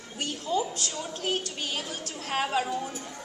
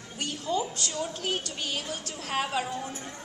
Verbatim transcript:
We hope shortly to be able to have our own